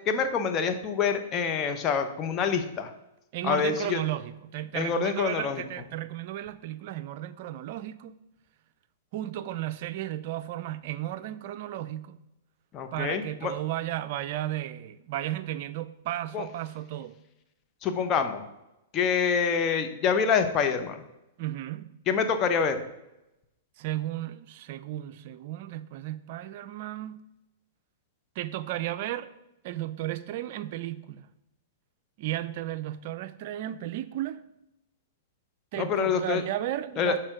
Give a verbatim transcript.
¿qué me recomendarías tú ver, eh, o sea, como una lista? En a orden cronológico. Yo, te, te en orden cronológico. Ver, te, te recomiendo ver las películas en orden cronológico, junto con las series de todas formas en orden cronológico, okay. Para que todo vaya, vaya de, vayas entendiendo paso bueno, a paso todo. Supongamos que ya vi la de Spider-Man. Uh-huh. ¿Qué me tocaría ver? Según, según, según, después de Spider-Man, te tocaría ver el Doctor Strange en película. Y antes del Doctor Strange en película, te no, pero tocaría el doctor... ver... La...